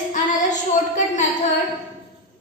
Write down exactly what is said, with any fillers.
another shortcut method